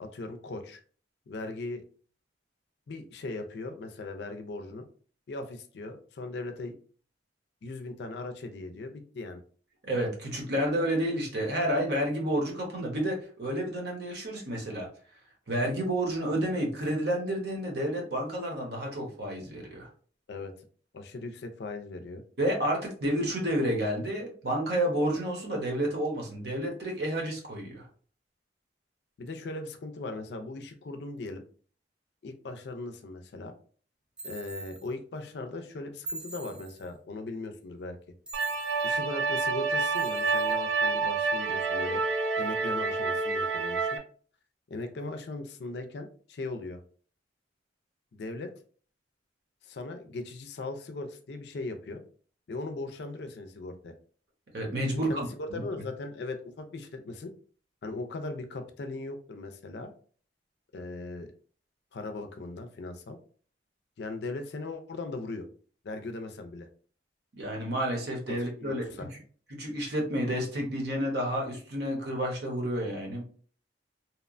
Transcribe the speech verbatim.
atıyorum Koç vergi bir şey yapıyor. Mesela vergi borcunu bir af istiyor. Sonra devlete yüz bin tane araç hediye ediyor. Bitti yani. Evet, küçüklerde öyle değil işte. Her ay vergi borcu kapında. Bir de öyle bir dönemde yaşıyoruz ki mesela vergi borcunu ödemeyip kredilendirdiğinde devlet bankalardan daha çok faiz veriyor. Evet. Aşırı yüksek faiz veriyor. Ve artık devir şu devre geldi. Bankaya borcun olsun da devlete olmasın. Devlet direkt e-haciz koyuyor. Bir de şöyle bir sıkıntı var. Mesela bu işi kurdum diyelim. İlk başlarındasın mesela. Ee, o ilk başlarda şöyle bir sıkıntı da var mesela. Onu bilmiyorsundur belki. İşi bıraktığın sigortasısın ya. Sen yavaştan bir başlayayım diyorsun böyle. Emekleme aşamasındayken o işi. Emekleme aşamasındayken şey oluyor. Devlet sana geçici sağlık sigortası diye bir şey yapıyor. Ve onu borçlandırıyor seni sigortaya. Evet, mecbur Kendi kalın. sigorta yapamıyorsun. Zaten evet ufak bir işletmesin. Hani o kadar bir kapitalin yoktur mesela. Ee, para bakımından finansal. Yani devlet seni oradan da vuruyor. Vergi ödemesen bile. Yani maalesef devlet böyle Yoksa. küçük, küçük işletmeyi destekleyeceğine daha üstüne kırbaçla vuruyor yani.